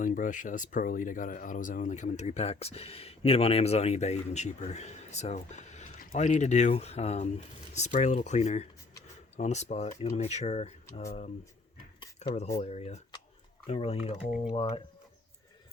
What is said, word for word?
brush S Pro Elite. I got it at AutoZone. They come in three packs. You can get them on Amazon, eBay, even cheaper. So all you need to do, um, spray a little cleaner on the spot. You want to make sure um, cover the whole area. Don't really need a whole lot.